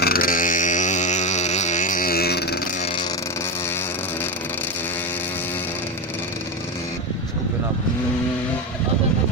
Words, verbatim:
Skupina